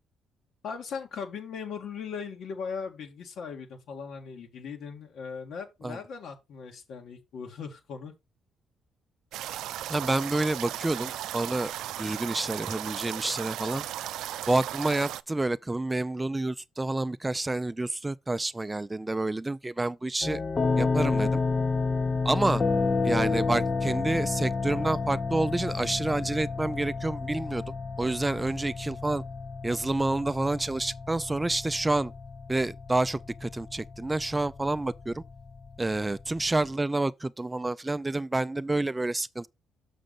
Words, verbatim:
Abi sen kabin memurluğuyla ilgili bayağı bilgi sahibiydin falan hani ilgiliydin. Ee, ner- Ha, nereden aklına esti hani ilk bu konu? ha, ben böyle bakıyordum. Sonra düzgün işler yapabileceğim işlere falan. Bu aklıma yattı, böyle kabin memurluğunu YouTube'da falan birkaç tane videosu karşıma geldiğinde böyle dedim ki ben bu işi yaparım dedim. Ama yani bak, kendi sektörümden farklı olduğu için aşırı acele etmem gerekiyor mu bilmiyordum. O yüzden önce iki yıl falan yazılım alanında falan çalıştıktan sonra işte şu an ve daha çok dikkatimi çektiğinden şu an falan bakıyorum. Eee, tüm şartlarına bakıyordum falan filan, dedim bende böyle böyle sıkıntı